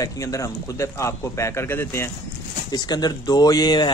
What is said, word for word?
Packing अंदर हम खुद आपको पैक करके देते हैं। इसके अंदर दो ये